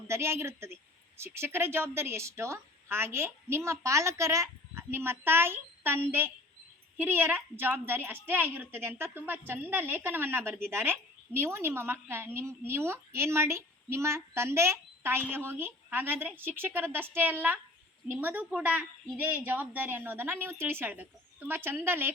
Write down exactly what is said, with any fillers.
ಜವಾಬ್ದಾರಿಯಾಗಿರುತ್ತದೆ. ಶಿಕ್ಷಕರ ಜವಾಬ್ದಾರಿ ಎಷ್ಟೋ ಹಾಗೆ ನಿಮ್ಮ ಪಾಲಕರ, ನಿಮ್ಮ ತಾಯಿ ತಂದೆ ಹಿರಿಯರ ಜವಾಬ್ದಾರಿ ಅಷ್ಟೇ ಆಗಿರುತ್ತದೆ ಅಂತ ತುಂಬ ಚಂದ ಲೇಖನವನ್ನು ಬರೆದಿದ್ದಾರೆ. ನೀವು ನಿಮ್ಮ ಮಕ್ಕ ನಿಮ್ ನೀವು ಏನು ಮಾಡಿ, ನಿಮ್ಮ ತಂದೆ ತಾಯಿಗೆ ಹೋಗಿ ಹಾಗಾದರೆ ಶಿಕ್ಷಕರದ್ದಷ್ಟೇ ಅಲ್ಲ ನಿಮ್ಮದು ಕೂಡ ಇದೇ ಜವಾಬ್ದಾರಿ ಅನ್ನೋದನ್ನು ನೀವು ತಿಳಿಸಿ ಹೇಳಬೇಕು. ತುಂಬ ಚಂದ ಲೇಖ